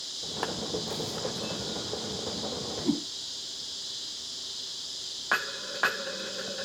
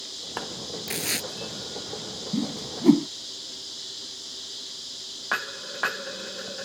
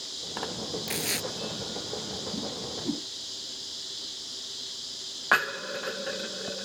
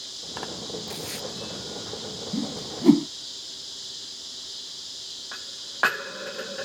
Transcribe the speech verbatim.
(no speech)